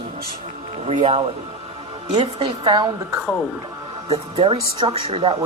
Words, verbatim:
reality. If they found the code, the very structure that was